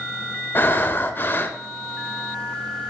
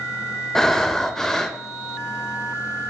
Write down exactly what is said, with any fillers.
(no speech)